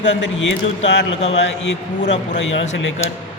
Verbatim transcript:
अंदर ये जो तार लगा हुआ है ये पूरा पूरा यहाँ से लेकर